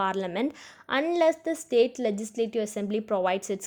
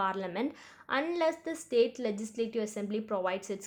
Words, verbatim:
Parliament unless the state legislative assembly provides its